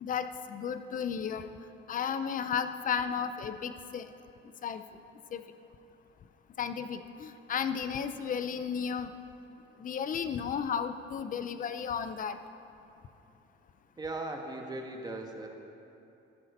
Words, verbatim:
That's good to hear. I am a hug fan of epic sci- sci- scientific, and Dinesh really knew, really know how to deliver on that. Yeah, he really does.